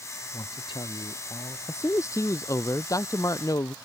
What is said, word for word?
I want to tell you all. As soon as tea was over, Doctor Martineau